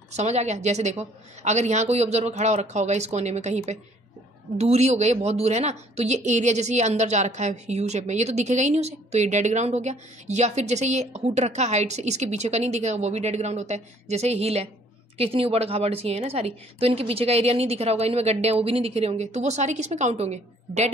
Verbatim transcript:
समझ आ गया? जैसे देखो अगर यहाँ कोई ऑब्जर्वर खड़ा हो रखा होगा इस कोने में कहीं पे, दूरी हो गई, बहुत दूर है ना, तो ये एरिया जैसे ये अंदर जा रखा है यू शेप में, ये तो दिखेगा ही नहीं उसे, तो ये डेड ग्राउंड हो गया। या फिर जैसे ये हुड रखा हाइट से, इसके पीछे का नहीं दिखेगा, वो भी डेड ग्राउंड होता है। जैसे हिल है, कितनी उबड़ खाबड़ सी है ना सारी, तो इनके पीछे का एरिया नहीं दिख रहा होगा, इनमें गड्ढे हैं वो भी नहीं दिख रहे होंगे, तो वो सारे किस में काउंट होंगे? डेड